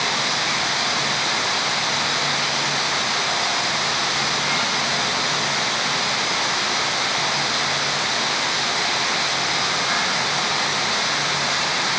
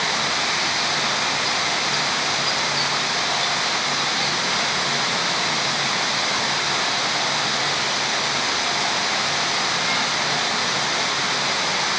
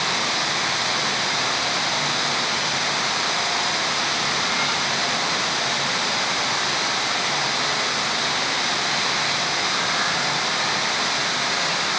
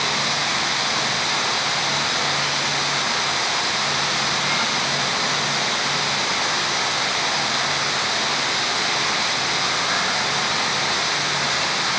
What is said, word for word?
(no speech)